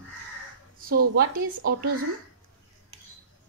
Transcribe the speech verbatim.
So, what is autism?